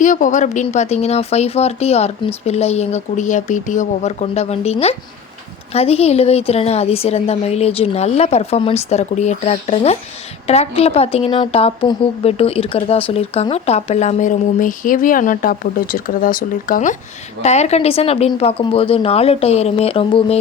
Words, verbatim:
PTO power அப்படின்னு பார்த்தீங்கன்னா five forty RPM ஸ்பீடில் இயங்கக்கூடிய பிடிஓ பவர் கொண்ட வண்டிங்க. அதிக இழுவை திறனை, அதிசிறந்த மைலேஜும், நல்ல பர்ஃபார்மன்ஸ் தரக்கூடிய டிராக்டருங்க. டிராக்டரில் பார்த்தீங்கன்னா டாப்பும் ஹூக் பெட்டும் இருக்கிறதா சொல்லியிருக்காங்க. டாப் எல்லாமே ரொம்பவுமே ஹெவியான டாப் போட்டு வச்சுருக்கிறதா சொல்லியிருக்காங்க. டயர் கண்டிஷன் அப்படின்னு பார்க்கும்போது நாலு டயருமே ரொம்பவுமே